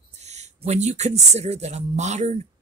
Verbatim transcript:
When you consider that a modern